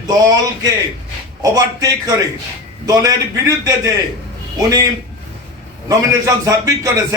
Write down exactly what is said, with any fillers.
দলকে ওভারটেক করে দলের বিরুদ্ধে যে উনি নমিনেশন সাবমিট করেছে